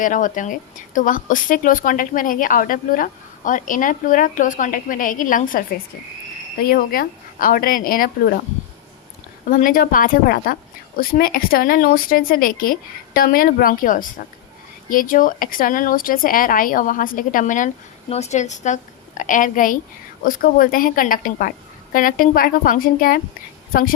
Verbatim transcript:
वगैरह होते होंगे तो वह उससे क्लोज कांटेक्ट में रहेगी आउटर प्लूरा, और इनर प्लूरा क्लोज कांटेक्ट में रहेगी लंग सरफेस के। तो ये हो गया आउटर एंड इनर प्लूरा। अब हमने जो पाथवे पढ़ा था उसमें एक्सटर्नल नोस्ट्रिल से लेके टर्मिनल ब्रोंकियोल्स तक, ये जो एक्सटर्नल नोस्ट्रिल से एयर आई और वहाँ से लेके टर्मिनल नोस्ट्रिल्स तक एयर गई, उसको बोलते हैं कंडक्टिंग पार्ट। कंडक्टिंग पार्ट का फंक्शन क्या है? फंक्शन